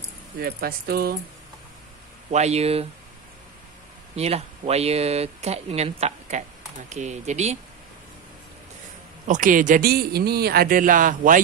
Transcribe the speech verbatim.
Lepas tu wire ni lah, wire kad dengan tak kad. Okey, jadi Okey, jadi ini adalah wire